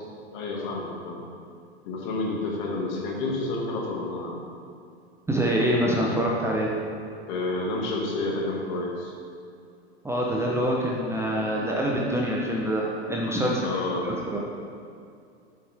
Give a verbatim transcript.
أيوه فاهمك آه، الأفلام الجديدة فعلًا بس كان في مسلسلات حلوة في رمضان. زي ايه مثلا اتفرجت عليه؟ آآ لام شمسية ده كان كويس. اه ده ده اللي هو كان آه، ده قلب الدنيا الفيلم ده، المسلسل مش آه، المسلسل اه.